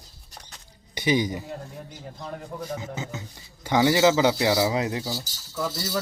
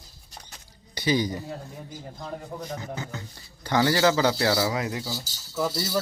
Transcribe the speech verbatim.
ਠੀਕ ਹੈ। ਥਾਣੇ ਵੇਖੋ ਕਿੱਦਾਂ ਕਰਾਂਗੇ। ਥਾਣੇ ਜਿਹੜਾ ਬੜਾ ਪਿਆਰਾ ਵਾ ਇਹਦੇ ਕੋਲ ਕੱਦ ਵੀ